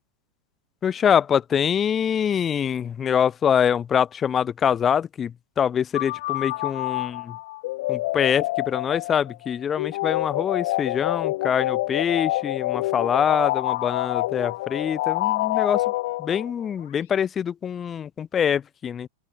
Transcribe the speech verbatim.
Meu chapa, tem negócio lá, é um prato chamado casado, que talvez seria tipo meio que um, um P F aqui pra nós, sabe? Que geralmente vai um arroz, feijão, carne ou peixe, uma salada, uma banana da terra frita, um negócio bem, bem parecido com, com P F aqui, né?